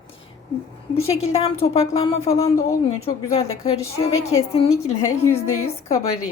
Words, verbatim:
Bu şekilde hem topaklanma falan da olmuyor. Çok güzel de karışıyor ve kesinlikle yüzde yüz kabarıyor.